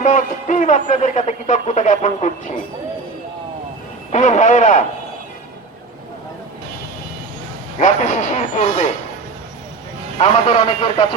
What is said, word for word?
মুসলিম আপনাদের কাছে কৃতজ্ঞতা জ্ঞাপন করছি। প্রিয় ভাইয়েরা, রাতে শিশির পড়বে, আমাদের অনেকের কাছে